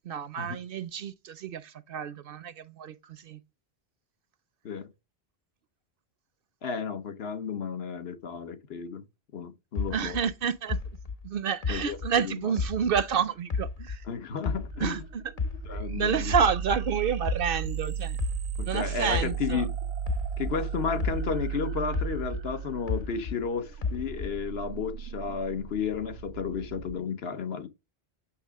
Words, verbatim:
No, ma in Egitto sì che fa caldo, ma non è che muori così. Sì. Eh no, fa caldo, ma non è letale, credo. O no, non lo so. Non è, Perché- non è tipo un fungo atomico. Ecco. Cioè, Non lo mm, so, Giacomo, io mi arrendo, cioè, ok, non ha è la senso. cattività. Che questo Marcantonio e Cleopatra in realtà sono pesci rossi e la boccia in cui erano è stata rovesciata da un cane, ma